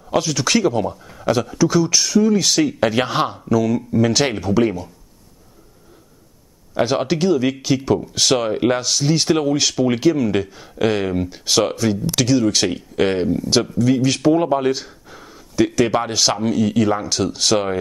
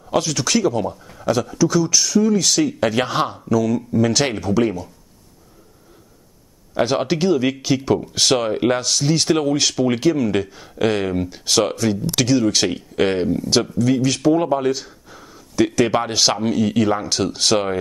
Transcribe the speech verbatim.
Også hvis du kigger på mig. Altså, du kan jo tydeligt se, at jeg har nogle mentale problemer. Altså, og det gider vi ikke kigge på. Så lad os lige stille og roligt spole igennem det. Øh, så, fordi det gider du ikke se. Øh, så vi, vi spoler bare lidt. Det, det er bare det samme i, i lang tid. Så